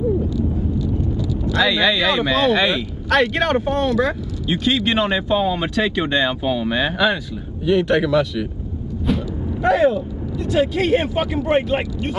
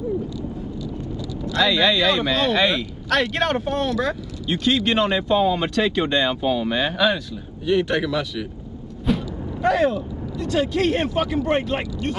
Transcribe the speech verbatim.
Hey, hey, hey, hey man, phone, hey. Bro. Hey, get out of the phone, bro. You keep getting on that phone, I'm gonna take your damn phone, man. Honestly. You ain't taking my shit. Hell, you take key and fucking break like you.